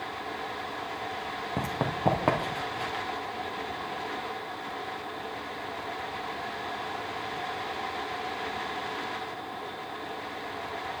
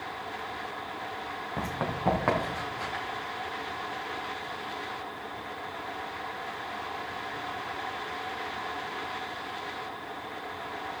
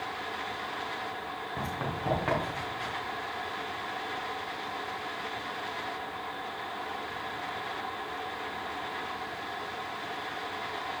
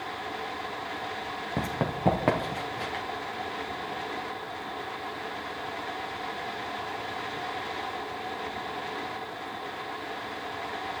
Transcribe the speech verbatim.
(no speech)